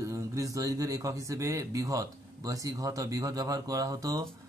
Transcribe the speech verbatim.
গ্রীষ্ম দৈর্ঘ্যের একক হিসেবে বিঘত, বৈশ্বিক ঘত বিঘত ব্যবহার করা হতো।